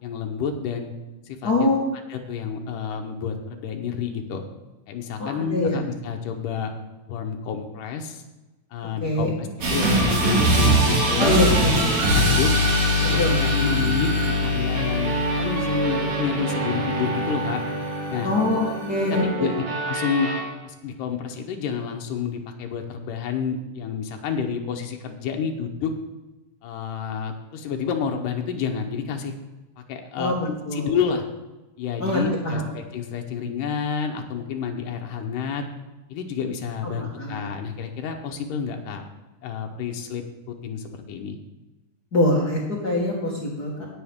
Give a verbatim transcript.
yang lembut dan sifatnya tuh Oh. ada tuh yang, mmm, buat reda nyeri gitu. Kayak Oh, misalkan ada Kakak ya? bisa coba warm compress, eee, di Oke. kompres itu lehernya dulu Oh, iya iya. diaduk Oke. beberapa menit di area yang paling bisa nyentuh sebelum tidur gitu loh, Kak. Nah, Oh, oke tapi juga oke. kita langsung pas dikompres itu jangan langsung dipakai buat rebahan yang misalkan dari posisi kerja nih duduk, eee, terus tiba-tiba mau rebahan itu jangan. Jadi kasih pakai, eee, Oh, transisi betul. dululah. Iya, Oh, jadi ngerti, kayak paham. stretching-stretching ringan atau mungkin mandi air hangat, ini juga bisa Oh, bantu, Kak. paham. Nah, kira-kira possible nggak, Kak, eee, pre-sleep routine seperti ini? Boleh tuh kayaknya possible, Kak.